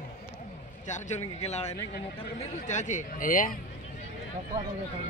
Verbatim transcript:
चार जन के खिलाड़ी ने मुकर के मिल चाची iya